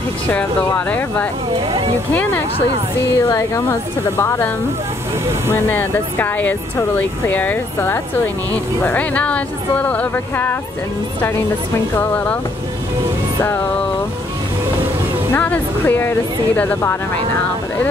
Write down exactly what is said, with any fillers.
picture of the water, but you can actually see like almost to the bottom when the, the sky is totally clear, so that's really neat. But right now it's just a little overcast and starting to sprinkle a little, so not as clear to see to the bottom right now, but it is